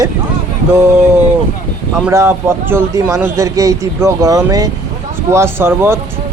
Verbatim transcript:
তো আমরা পথ চলতি মানুষদেরকে এই তীব্র গরমে স্কোয়াশ শরবত